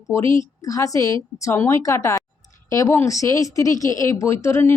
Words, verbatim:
পরিহাসে সময় কাটায় এবং সেই স্ত্রীকে এই বৈতরণী